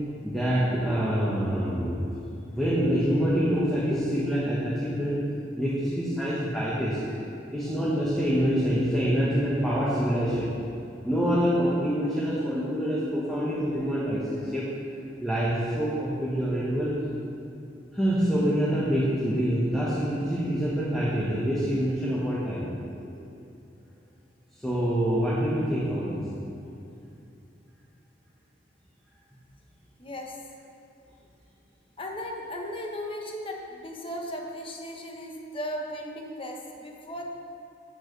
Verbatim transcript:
that uh, when humanity looks at this ship like that, that ship, the electricity shines brightest. It's not just an invention, it's the energy that powers civilization. No other co- invention has contributed as profoundly to human lives, shaped lives so completely or enabled so many other breakthroughs. The, thus, electricity deserves the title, the best invention of all time. So, what will you think about this? Yes. Another, another innovation that deserves appreciation is the printing press. Before